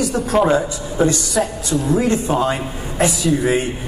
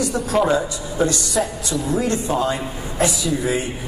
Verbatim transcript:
is the product that is set to redefine S U V